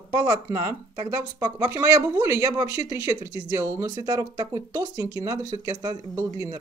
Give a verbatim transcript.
полотна, тогда успоко... Вообще, моя бы воля, я бы вообще три четверти сделала, но свитерок такой толстенький, надо все-таки оставить, был длинный.